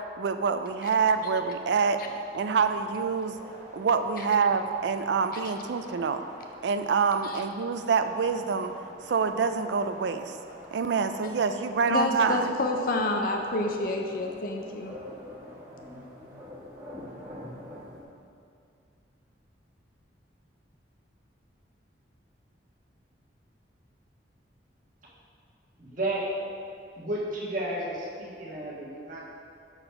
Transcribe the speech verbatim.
with what we have, where we at, and how to use what we have and um, be intentional and um, and use that wisdom so it doesn't go to waste. Amen. So yes, you're right that's, on time. That's profound. I appreciate you. Thank you. That what you guys are speaking of is not